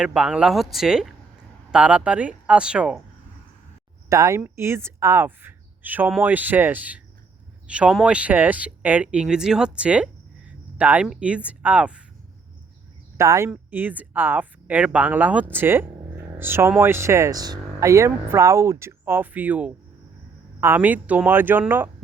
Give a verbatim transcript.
এর বাংলা হচ্ছে তাড়াতাড়ি আসো। টাইম ইজ আপ, সময় শেষ। সময় শেষ এর ইংরেজি হচ্ছে time is up. Time is up এর বাংলা হচ্ছে সময় শেষ। I am proud of you, আমি তোমার জন্য